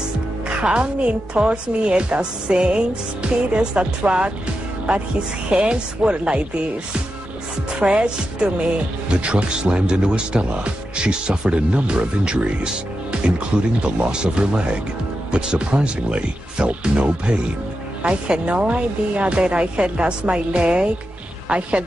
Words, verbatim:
coming towards me at the same speed as the truck, but his hands were like this, stretched to me. The truck slammed into Estela. She suffered a number of injuries, including the loss of her leg, but surprisingly felt no pain. I had no idea that I had lost my leg. I had